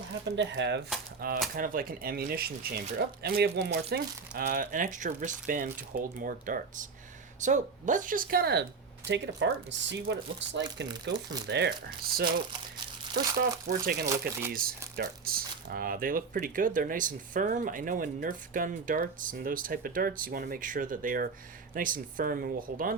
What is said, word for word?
happen to have uh, kind of like an ammunition chamber. Oh, and we have one more thing, uh, an extra wristband to hold more darts. So let's just kind of take it apart and see what it looks like and go from there. So first off, we're taking a look at these darts. Uh, they look pretty good. They're nice and firm. I know in Nerf gun darts and those type of darts, you want to make sure that they are nice and firm and will hold on